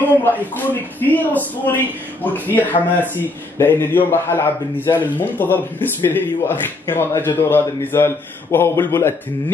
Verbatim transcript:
اليوم راح يكون كثير اسطوري وكثير حماسي، لان اليوم راح العب بالنزال المنتظر بالنسبه لي، واخيرا اجى دور هذا النزال وهو بلبل التنين.